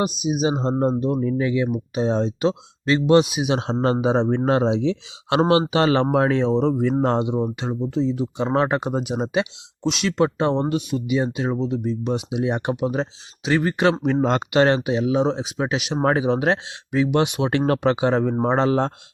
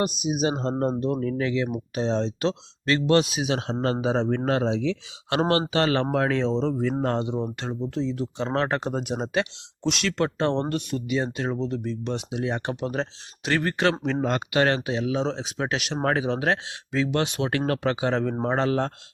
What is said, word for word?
Season ಹನ್ನೊಂದು ನಿನ್ನೆಗೆ ಮುಕ್ತಾಯ ಆಯಿತು. ಬಿಗ್ ಬಾಸ್ ಸೀಸನ್ ಹನ್ನೊಂದರ ವಿನ್ನರ್ ಆಗಿ ಹನುಮಂತ ಲಂಬಾಣಿ ಅವರು ವಿನ್ ಆದರು ಅಂತ ಹೇಳ್ಬೋದು. ಇದು ಕರ್ನಾಟಕದ ಜನತೆ ಖುಷಿ ಪಟ್ಟ ಒಂದು ಸುದ್ದಿ ಅಂತ ಹೇಳ್ಬೋದು ಬಿಗ್ ಬಾಸ್ನಲ್ಲಿ. ಯಾಕಪ್ಪ ಅಂದರೆ ತ್ರಿವಿಕ್ರಮ್ ವಿನ್ ಆಗ್ತಾರೆ ಅಂತ ಎಲ್ಲರೂ ಎಕ್ಸ್ಪೆಕ್ಟೇಷನ್ ಮಾಡಿದರು. ಅಂದರೆ ಬಿಗ್ ಬಾಸ್ ವೋಟಿಂಗ್ನ ಪ್ರಕಾರ ವಿನ್ ಮಾಡಲ್ಲ,